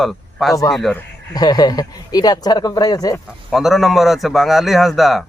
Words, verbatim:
পাঁচ কিলোর। এটা চারকম প্রাইস আছে। পনেরো নম্বর আছে বাঙালি হাসদা।